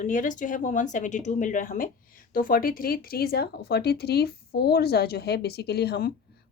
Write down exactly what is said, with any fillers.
Nearest जो है वो वन सेवेंटी टू मिल रहा है हमें। तो फोर्टी थ्री थ्री ज़ा फोर्टी थ्री फोर ज़ा जो है बेसिकली हम